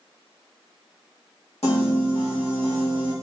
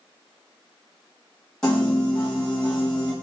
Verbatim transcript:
(no speech)